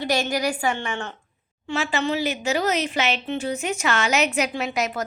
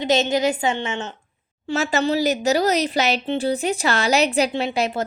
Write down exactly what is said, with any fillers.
Dangerous అన్నాను. మా తమ్ముళ్ళు ఇద్దరు ఈ ఫ్లైట్ని చూసి చాలా ఎక్సైట్మెంట్ అయిపోతారు.